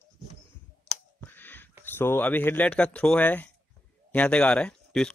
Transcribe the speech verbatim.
सो so, अभी headlight का throw है यहाँ तक आ रहा है, तो इस